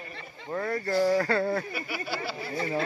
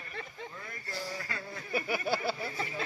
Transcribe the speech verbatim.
Burger! You know.